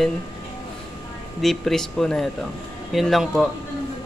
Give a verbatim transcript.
Deep freeze po na ito. Yun lang po.